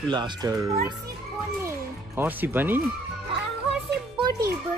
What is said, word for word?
Blaster. Horsey bunny. Horsey bunny? Uh, horsey bunny.